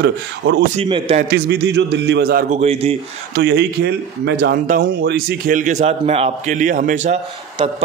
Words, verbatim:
और उसी में तैंतीस भी थी जो दिल्ली बाज़ार को गई थी। तो यही खेल मैं जानता हूँ और इसी खेल के साथ मैं आपके लिए हमेशा तत्पर